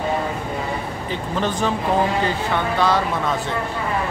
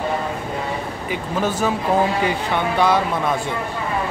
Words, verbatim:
एक मुनज़्ज़म कौम के शानदार मनाज़िर।